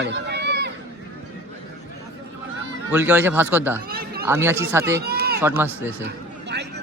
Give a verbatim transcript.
Goalkeeper আছে ভাস্কর দা, আমি আছি সাথে শর্ট মারতে এসে।